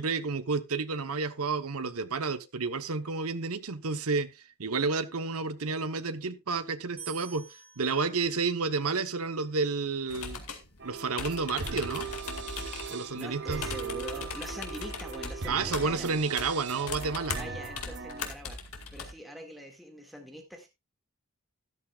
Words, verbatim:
como juego histórico no me había jugado como los de Paradox, pero igual son como bien de nicho, entonces igual le voy a dar como una oportunidad a los Metal Gear para cachar esta weá, pues. De la weá que se en Guatemala, esos eran los del... los Farabundo Martí, ¿no? O los sandinistas. No, los sandinistas, weón. Ah, esos buenos son en Nicaragua, no Guatemala. Ah, ya, entonces en Nicaragua. Pero sí, ahora que la decís, sandinistas